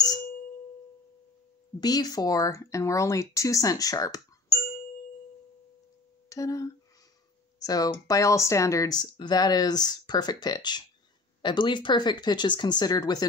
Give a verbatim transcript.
B four, and we're only two cents sharp. Ta-da! So by all standards, that is perfect pitch. I believe perfect pitch is considered within